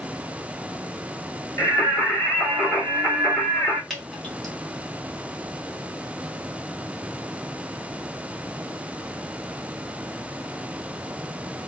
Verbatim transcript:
(no speech)